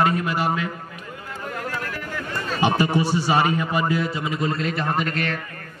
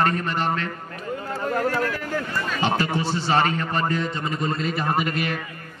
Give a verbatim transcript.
मैदान में अब तक कोशिश जारी है पर जमन गोल के लिए जहां तक